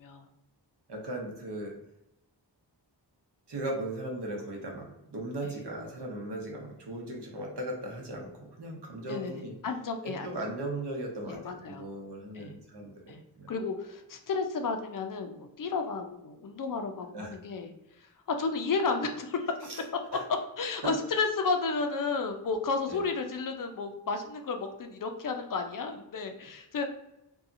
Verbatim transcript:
약간 그 제가 본 사람들은 거의 다 막 높낮이가 사람 높낮이가 막 조울증처럼 왔다 갔다 하지 않고 그냥 네네네. 감정이 안정 예 좀 안정. 안정적이었던 것 예 같아요 맞아요. 운동을 예. 하는 사람들은. 예. 네. 그리고 스트레스 받으면은 뭐 뛰러 가고 운동하러 가고 하는 게 아 저는 이해가 안 가더라고요. 아 스트레스 받으면은 뭐 가서 네. 소리를 지르든 뭐 맛있는 걸 먹든 이렇게 하는 거 아니야? 근데 저